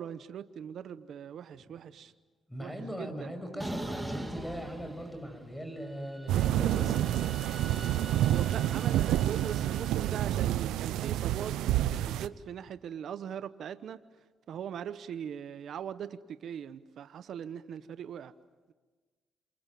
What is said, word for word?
انشيلوتي المدرب وحش وحش مع وحش انه مع جدا. انه كسب انشيلوتي ده عمل برضه مع الريال آه، نتائج كويسه. هو لا عمل نتائج كويسه بس الموسم ده عشان كان فيه اصابات بالذات في ناحيه الاظهره بتاعتنا، فهو معرفش ي- يعوض ده تكتيكيا، فحصل ان احنا الفريق وقع.